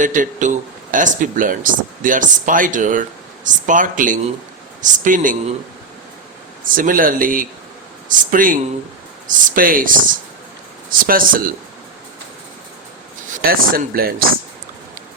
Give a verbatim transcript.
related to amphibians. They are spider, sparkling, spinning, similarly spring, space, special. Assemblance.